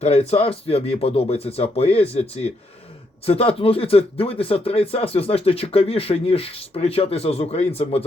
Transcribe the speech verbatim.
Троєцарстві, мені подобається ця поезія, ці цитати. Ну, це дивитися Троєцарстві, значно цікавіше, ніж сперечатися з українцями.